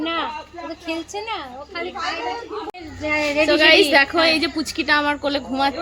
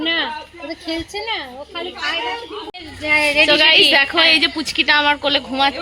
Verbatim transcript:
দেখো এই যে পুচকিটা আমার কোলে ঘুমাচ্ছে।